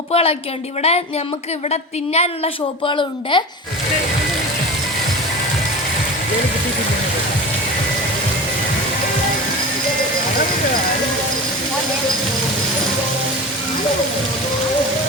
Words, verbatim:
ഷോപ്പുകളൊക്കെ ഉണ്ട്. ഇവിടെ നമുക്ക് ഇവിടെ തിന്നാനുള്ള ഷോപ്പുകളും ഉണ്ട്.